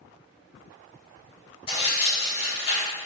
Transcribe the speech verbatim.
(no speech)